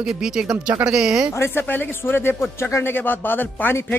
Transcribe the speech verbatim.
के बीच एकदम जकड़ गए हैं और इससे पहले कि सूर्यदेव को जकड़ने के बाद बादल पानी फेंक